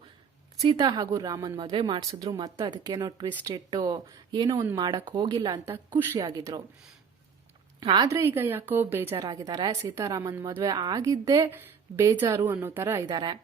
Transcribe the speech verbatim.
ಸೀತಾ ಹಾಗೂ ರಾಮನ್ ಮದುವೆ ಮಾಡಿಸಿದ್ರು. ಮತ್ತೆ ಅದಕ್ಕೇನೋ ಟ್ವಿಸ್ಟ್ ಇಟ್ಟು ಏನೋ ಒಂದು ಮಾಡಕ್ ಹೋಗಿಲ್ಲ ಅಂತ ಖುಷಿಯಾಗಿದ್ರು. ಆದ್ರೆ ಈಗ ಯಾಕೋ ಬೇಜಾರಾಗಿದ್ದಾರೆ. ಸೀತಾರಾಮನ್ ಮದುವೆ ಆಗಿದ್ದೇ ಬೇಜಾರು ಅನ್ನೋ ತರ ಇದ್ದಾರೆ.